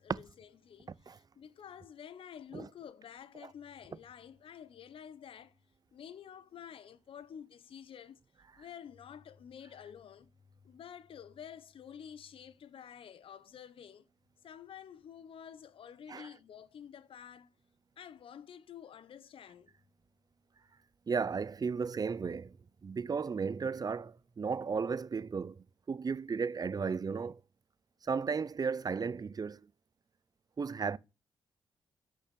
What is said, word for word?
recently because when I look back at my life, I realize that many of my important decisions were not made alone but were slowly shaped by observing someone who was already walking the path I wanted to understand. Yeah, I feel the same way because mentors are not always people who give direct advice, you know. Sometimes they are silent teachers whose habits